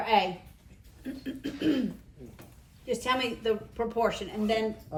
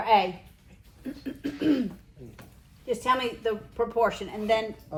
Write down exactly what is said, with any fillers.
A. Just tell me the proportion and then